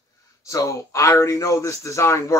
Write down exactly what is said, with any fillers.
So I already know this design works.